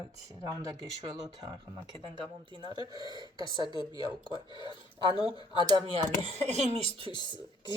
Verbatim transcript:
ვიცი რა უნდა გეშველოთ აქედან გამომდინარე გასაგებია უკვე ანუ ადამიანი იმისთვის